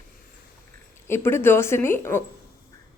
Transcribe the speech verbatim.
ఇప్పుడు దోశని